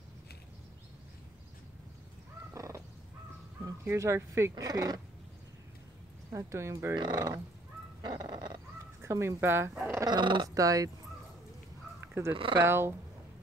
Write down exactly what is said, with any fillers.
Here's our fig tree. Not doing very well. It's coming back. It almost died because it fell.